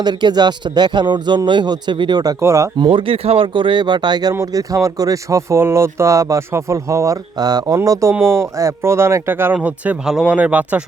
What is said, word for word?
আপনাদেরকে জাস্ট দেখানোর জন্যই হচ্ছে ভিডিওটা করা। মুরগির খামার করে বা টাইগার মুরগির খামার করে সফলতা বা সফল হওয়ার অন্যতম প্রধান একটা কারণ হচ্ছে ভালো মানের বাচ্চা